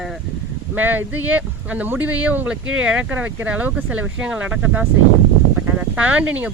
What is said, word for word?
மே இதையே அந்த முடிவையே உங்களுக்கு கீழே இழக்கிற வைக்கிற அளவுக்கு சில விஷயங்கள் நடக்கத்தான் செய்யும். பட் அதை தாண்டி நீங்கள்